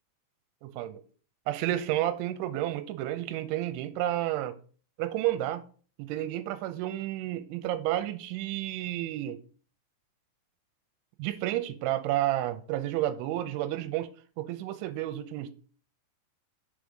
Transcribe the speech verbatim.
Eu falo, a seleção ela tem um problema muito grande que não tem ninguém para para comandar, não tem ninguém para fazer um, um trabalho de de frente para trazer jogadores, jogadores bons. Porque se você vê os últimos